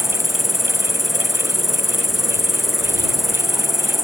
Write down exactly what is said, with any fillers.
(no speech)